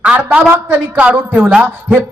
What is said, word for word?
अर्धा भाग त्यांनी काढून ठेवला. हे